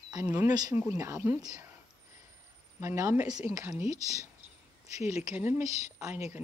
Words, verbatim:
Einen wunderschönen guten Abend. Mein Name ist Inka Nitsch. Viele kennen mich, einige